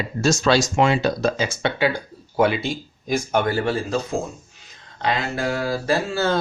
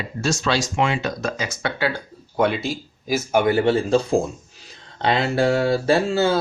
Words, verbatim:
at this price point the expected quality is available in the phone. And uh, then uh,